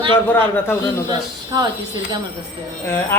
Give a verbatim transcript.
খাওয়ার পর আর ব্যথা ওঠে না খাওয়াইতেছে আমার কাছে